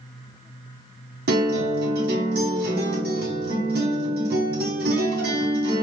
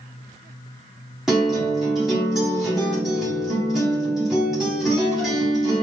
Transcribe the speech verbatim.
(no speech)